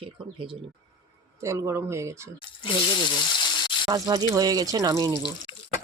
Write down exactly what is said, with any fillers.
এখন ভেজে নিব। তেল গরম হয়ে গেছে, ভেজে নেব। মাছ ভাজি হয়ে গেছে, নামিয়ে নিব।